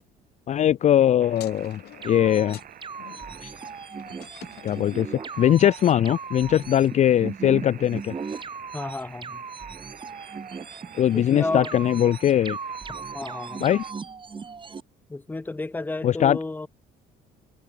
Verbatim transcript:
एक अ, ये क्या बोलते हैं इसे, वेंचर्स मानो, वेंचर्स डाल के सेल करते हैं ना क्या, हाँ हाँ हाँ तो बिजनेस उसमें स्टार्ट करने बोल के हाँ हाँ हाँ भाई। उसमें तो देखा जाए वो तो स्टार्ट